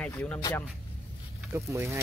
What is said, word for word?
hai triệu năm trăm. Cúp mười hai